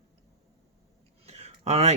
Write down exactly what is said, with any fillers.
All right.